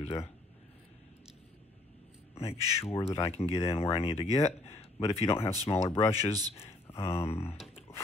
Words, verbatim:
to make sure that I can get in where I need to get. But if you don't have smaller brushes, um,